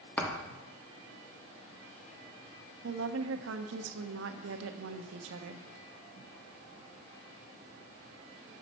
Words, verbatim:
Her love and her conscience were not yet at one with each other.